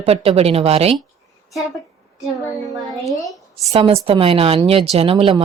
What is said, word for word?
పట్టబడిన వారై సమస్తమైన అన్య జనముల